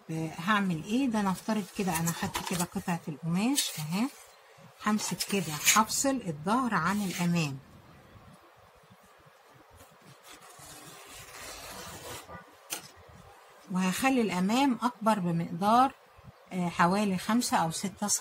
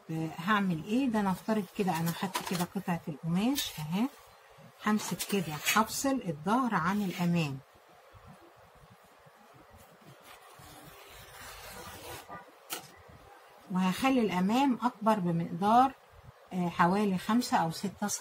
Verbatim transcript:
هعمل ايه ده؟ نفترض كده انا خدت كده قطعه القماش اهي، همسك كده هفصل الظهر عن الامام، وهخلي الامام اكبر بمقدار حوالي خمسة او ستة